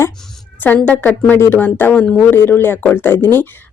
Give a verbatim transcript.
ಸಣ್ಣ ಕಟ್ ಮಾಡಿರುವಂಥ ಒಂದು ಮೂರು ಈರುಳ್ಳಿ ಹಾಕ್ಕೊಳ್ತಾ ಇದ್ದೀನಿ.